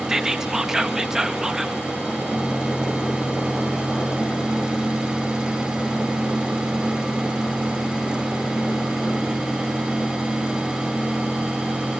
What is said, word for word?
Delete marker window bottom.